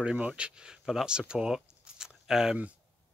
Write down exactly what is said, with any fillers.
very much for that support. Um,